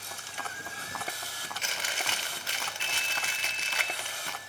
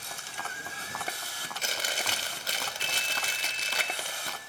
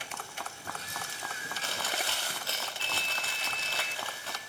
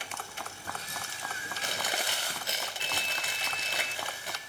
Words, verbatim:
(no speech)